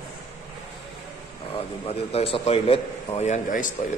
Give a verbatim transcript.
Uh, diba dito tayo sa toilet? O, yan guys, toilet